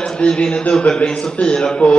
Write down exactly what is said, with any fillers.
Vi vinner dubbelvinst och firar på